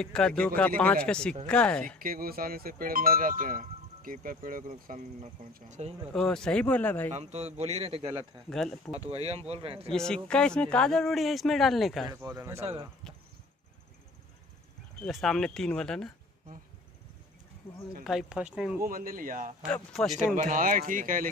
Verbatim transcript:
इक्का दो का पाँच का सिक्का है। सिक्के घुसाने से पेड़ मर जाते हैं, कृपया पेड़ों को नुकसान न पहुंचाएं। सही ओ सही बोला भाई, हम तो बोल ही रहे थे गलत है। गलत तो वही हम बोल रहे थे। ये सिक्का इसमें का जरूरी है इसमें डालने का? सामने तीन वाला ना भाई, फर्स्ट टाइम वो मंदिर लिया, फर्स्ट टाइम बनाया ठीक है।